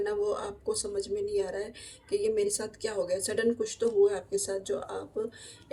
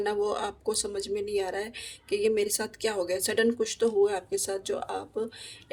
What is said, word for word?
ना वो आपको समझ में नहीं आ रहा है कि ये मेरे साथ क्या हो गया, सडन कुछ तो हुआ आपके साथ जो आप